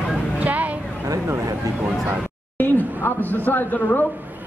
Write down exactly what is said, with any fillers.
Jay. I didn't know they had people inside. Opposite sides of the rope.